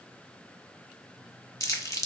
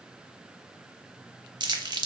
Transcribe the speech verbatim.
(no speech)